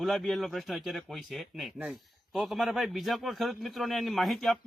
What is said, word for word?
ગુલાબી એલનો પ્રશ્ન અત્યારે કોઈ છે નહીં. તો તમારા ભાઈ બીજા કોઈ ખેડૂત મિત્રોને એની માહિતી આપ.